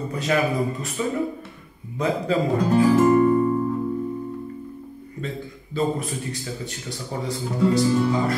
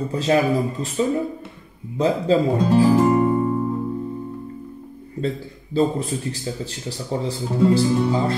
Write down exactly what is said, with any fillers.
Pažeminom pustoniu B bemolis. Bet daug kur sutiksite, kad šitas akordas vadinasi H.